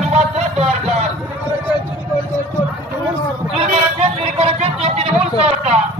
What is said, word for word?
চুরি করেছে চুরি করেছে চোর তৃণমূল সরকার।